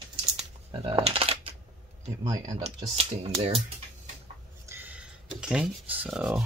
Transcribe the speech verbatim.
but uh, it might end up just staying there. Okay, so